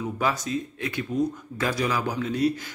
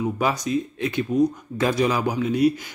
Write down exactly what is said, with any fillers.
lu baax si équipe Guardiola boo xam ne nii